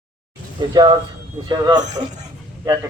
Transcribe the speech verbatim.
त्याच्या आज निषेधार्थ या ठिकाणी